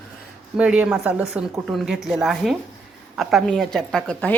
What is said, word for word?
Medium असा लसूण कुटून घेतलेला आहे. आता मी याच्यात टाकत आहे